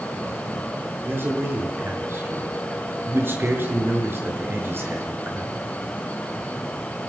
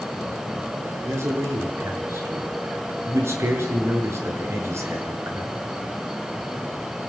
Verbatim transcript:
There's a wing of carrots. You'd scarcely notice that the edges hadn't cut.